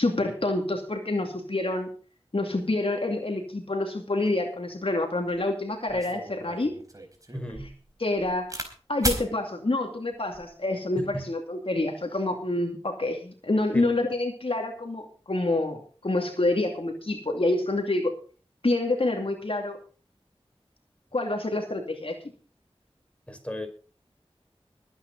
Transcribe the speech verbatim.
súper tontos porque no supieron, no supieron el, el equipo no supo lidiar con ese problema. Por ejemplo, en la última carrera de Ferrari, sí. que era, ay, yo te paso, no, tú me pasas, eso me pareció una tontería. Fue como, mm, ok, no, no lo tienen claro como, como, como escudería, como equipo. Y ahí es cuando yo digo, tienen que tener muy claro cuál va a ser la estrategia de equipo. Estoy